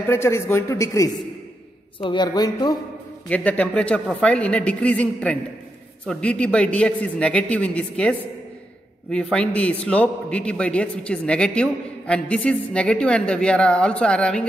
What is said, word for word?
temperature is going to decrease. So we are going to get the temperature profile in a decreasing trend. So dt by dx is negative in this case. We find the slope dt by dx which is negative, and this is negative, and we are also having